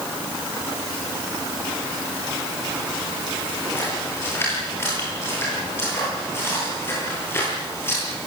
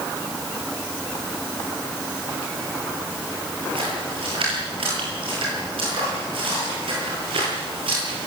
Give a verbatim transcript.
(no speech)